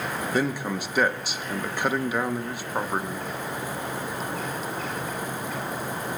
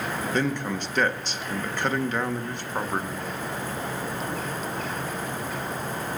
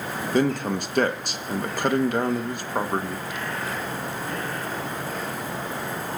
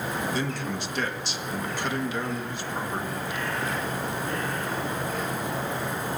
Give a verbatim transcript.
Then comes debt and the cutting down of his property.